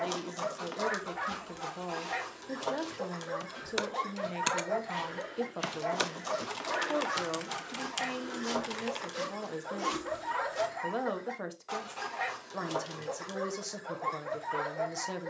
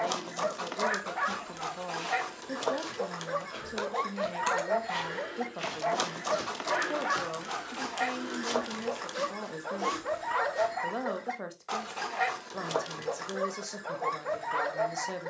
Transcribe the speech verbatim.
Excited to have to order the comfortable bowl, adjustable enough to let you make the real home if up the running. Poor girl, to be paying and then to miss such a ball as this. Hello, the first guest. Fine, tenants. It always a supper provided for them when the servants